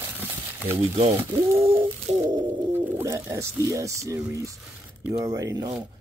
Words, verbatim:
Here we go. Ooh, ooh, that S D S series. You already know.